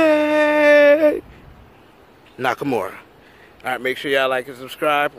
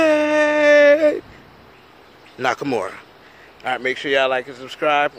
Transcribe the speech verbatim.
Nakamura. All right, make sure y'all like and subscribe.